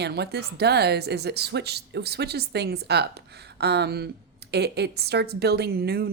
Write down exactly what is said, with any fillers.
And what this does is it switch it switches things up. Um, it, it starts building new